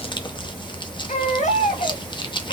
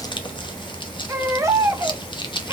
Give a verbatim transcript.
(no speech)